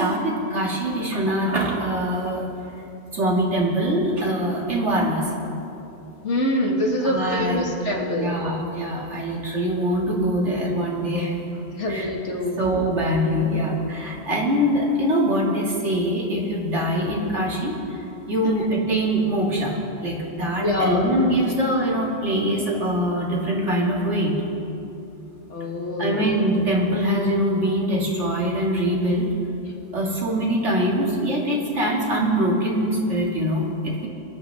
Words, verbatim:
start with Kashi Vishwanath uh, Swami Temple uh, in Varanasi. Hmm, this is a I, famous temple. yeah, yeah, I literally want to go there one day Me too. so badly, yeah. And you know what they say, if you die in Kashi, you attain moksha. Like that Yeah. alone gives the you know place a different kind of weight. I Oh. mean, the temple has you know been destroyed and rebuilt uh, so many times, yet it stands unbroken in spirit. You know, it,